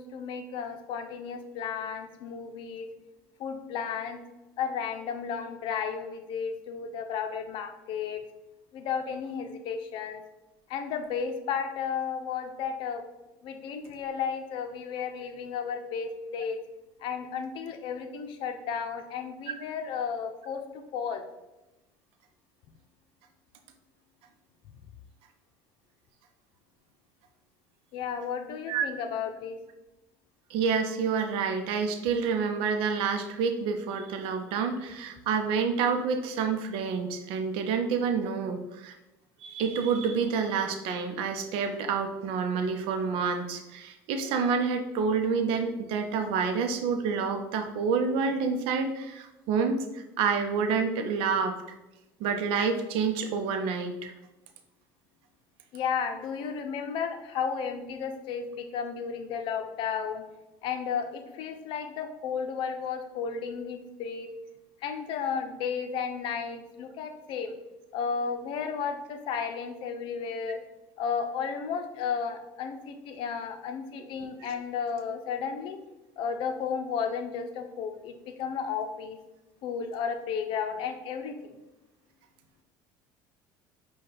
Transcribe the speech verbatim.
to make uh, spontaneous plans, movies, food plans, a random long drive visits to the crowded markets without any hesitations. And the best part uh, was that uh, we didn't realize uh, we were living our best days and until everything shut down and we were uh, forced to pause. Yeah, what do you think about this? Yes, you are right. I still remember the last week before the lockdown. I went out with some friends and didn't even know it would be the last time I stepped out normally for months. If someone had told me then that a virus would lock the whole world inside homes, I wouldn't laughed. But life changed overnight. Yeah, do you remember how empty the streets became during the lockdown? And uh, it feels like the whole world was holding its breath, and uh, days and nights look at same. Uh, where was the silence everywhere? Uh, almost uh, unseating, uh, unseating, and uh, suddenly uh, the home wasn't just a home; it became an office, school, or a playground, and everything.